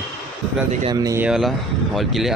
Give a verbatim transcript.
फिलहाल देखिए हमने ये वाला हॉल के लिए